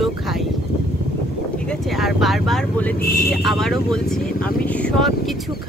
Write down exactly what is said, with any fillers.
খাই, ঠিক আছে। আর বারবার বলে দিচ্ছি, আবারও বলছি, আমি সব কিছু